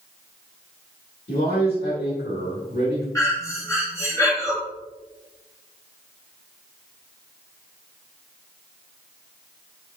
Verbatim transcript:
He lies at anchor, ready for... Back up.